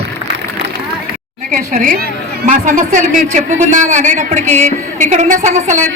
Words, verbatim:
మా సమస్యలు మేము చెప్పుకున్నాము అనేటప్పటికీ ఇక్కడ ఉన్న సమస్యలు